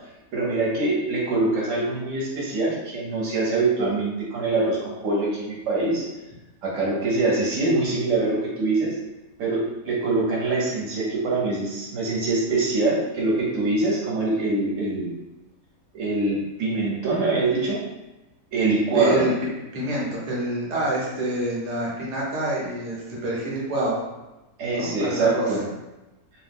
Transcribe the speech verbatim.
Pero mira que le colocas algo muy especial que no se hace habitualmente con el arroz con pollo aquí en mi país. Acá lo que se hace sí es muy similar a lo que tú dices, pero le colocan la esencia que para mí es es una esencia especial, que es lo que tú dices, como el, el, el, el pimentón, ¿me habías dicho? El licuado. El pi- pimiento, el, ah, este, la espinaca y este perejil licuado, ¿no? Ese, Al, al exacto. arroz.